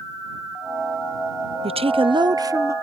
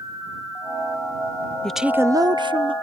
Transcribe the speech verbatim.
You take a load from